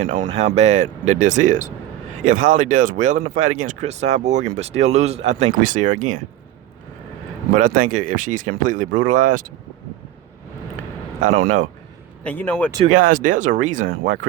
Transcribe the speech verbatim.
on how bad that this is. If Holly does well in the fight against Cris Cyborg and but still loses, I think we see her again. But I think if she's completely brutalized, I don't know. And you know what, too, guys? There's a reason why Cris